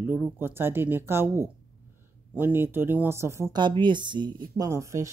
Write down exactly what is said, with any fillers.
lórúkọ Tádé ní ká wò wọ́n ní torí wọ́n sọ fún kábíyèsí ipa wọn fẹ́